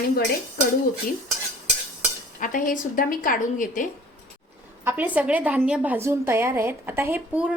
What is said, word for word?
आणि वडे कडू होतील। आता हे सुद्धा मी काढून घेते। आपले सगळे धान्य भाजून तयार आहेत। आता हे पूर्ण